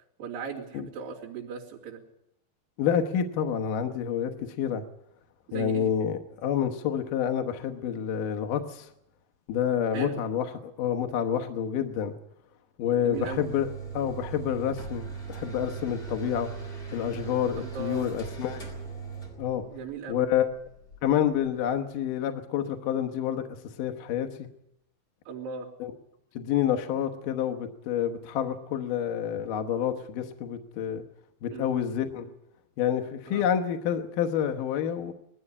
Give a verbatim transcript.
والّا عادي بتحب تقعد في البيت بس وكده؟ لأ أكيد طبعًا، أنا عندي هوايات كتيرة، زي إيه؟ يعني آه من صغري كده أنا باحب ال الغطس، ده حلو. متعة لوح آه متعة لوحده جدًا، جميل أوي. وباحب آه وباحب الرسم، باحب أرسم الطبيعة، الأشجار، الطيور، الله! الأسماك، آه، جميل أوي. وكمان بال عندي لعبة كرة القدم دي برضك أساسية في حياتي. الله! بتدّيني نشاط كده وبت بتحرّك كل العضلات في جسمي، وبت بتقوي إمم. الذهن، يعني في في آه. عندي كذا كذا هواية و